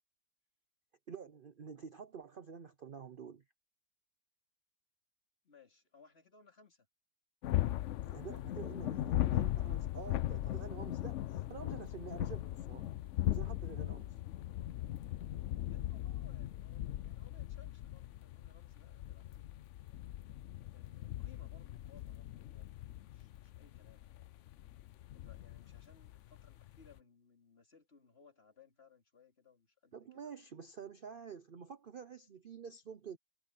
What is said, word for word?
اللي هو اللي يتحط مع الخمسه اللي احنا اخترناهم دول. ماشي، هو احنا كده قلنا خمسه. اه ده انا هومس. لا انا هومس انا سميه انا شايف الصوره بس انا حاطط غير انا هومس. مسيرته ان هو تعبان فعلا شويه كده ومش قادر. طب ماشي، بس انا مش عارف لما افكر فيها بحس ان في ناس ممكن